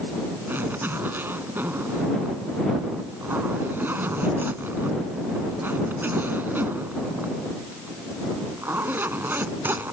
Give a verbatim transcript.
(no speech)